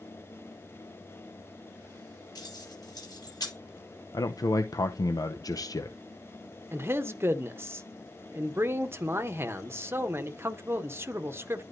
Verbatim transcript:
I don't feel like talking about it just yet. And his goodness, in bringing to my hands so many comfortable and suitable script